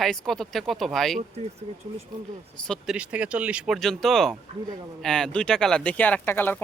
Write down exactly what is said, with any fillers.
Size কত থেকে কত ভাই? ছত্রিশ থেকে চল্লিশ পর্যন্ত। ছত্রিশ থেকে চল্লিশ পর্যন্ত দুইটা কালার। হ্যাঁ দুইটা কালার দেখি, আর একটা কালার